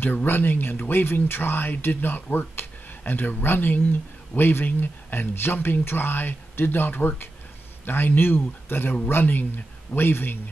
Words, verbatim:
a running and waving try did not work, and a running, waving, and jumping try did not work. I knew that a running, waving,